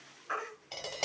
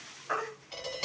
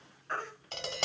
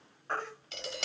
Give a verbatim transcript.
(no speech)